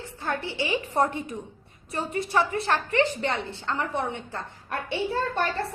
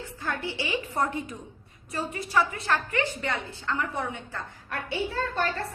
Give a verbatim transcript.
Thirty eight forty two চৌত্রিশ ছত্রিশ আটত্রিশ বিয়াল্লিশ আমার পরনেরটা। আর এইটার কয়টা